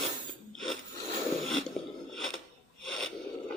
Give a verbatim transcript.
(no speech)